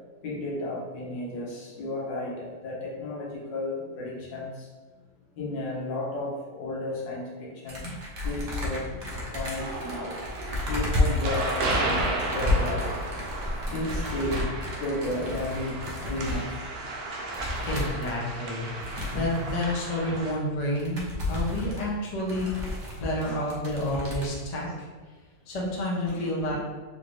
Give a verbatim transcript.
big data images. You are right. The technological predictions in a lot of older science fiction feel so iconic now. Even the things they wrote the early humans. Exactly. That that sort of wondering, are we actually better off with all this tech? Sometimes I feel that